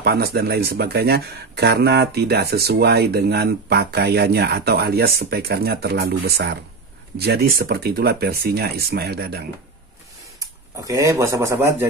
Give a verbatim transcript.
panas dan lain sebagainya karena tidak sesuai dengan pakaiannya atau alias spekernya terlalu besar. Jadi seperti itulah versinya Ismail Dadang. Oke, buat sahabat-sahabat.